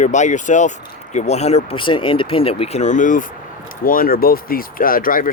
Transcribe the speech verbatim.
you're by yourself, you're one hundred percent independent. We can remove one or both these uh, drivers